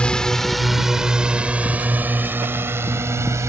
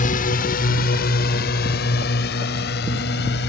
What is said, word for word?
(no speech)